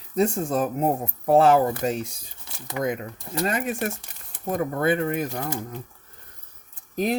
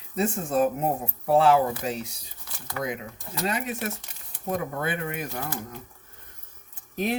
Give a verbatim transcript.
This is a more of a flour-based breader. And I guess that's what a breader is. I don't know.